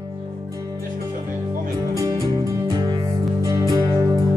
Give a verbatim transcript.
Deixa eu ver. Vamos aí.